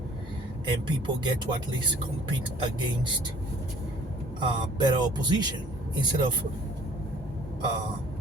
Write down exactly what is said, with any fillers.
and people get to at least compete against uh, better opposition instead of uh,